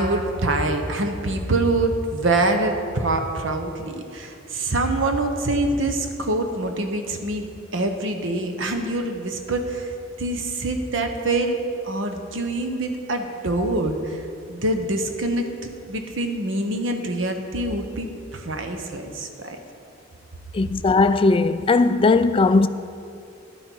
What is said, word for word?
would tie and people would wear it proudly. Someone would say, this coat motivates me every day, and you'll whisper, they sit that way, arguing with a door. The disconnect between meaning and reality would be priceless, right? Exactly. And then comes